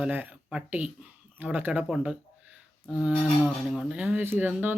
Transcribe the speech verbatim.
അതുപോലെ പട്ടി അവിടെ കിടപ്പുണ്ട് എന്ന് പറഞ്ഞുകൊണ്ട് ഞാൻ വിചാരിച്ചു ഇതെന്തോ